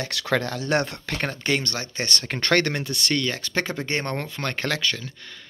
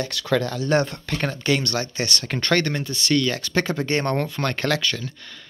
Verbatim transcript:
X credit. I love picking up games like this. I can trade them into C E X, pick up a game I want for my collection,